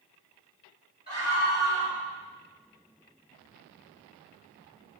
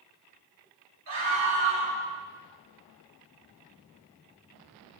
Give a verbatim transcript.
(no speech)